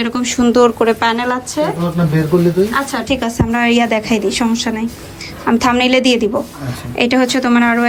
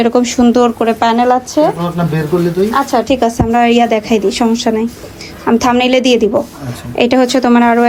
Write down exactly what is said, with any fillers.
এরকম সুন্দর করে প্যানেল আছে। আচ্ছা ঠিক আছে, আমরা ইয়া দেখাই দিই, সমস্যা নেই, আমি থাম্বনেইলে দিয়ে দিব। এটা হচ্ছে তোমার আরো